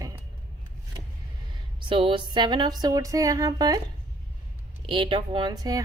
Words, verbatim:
सकते हैं। So seven of swords है यहाँ पर, एट ऑफ वॉन्ड्स है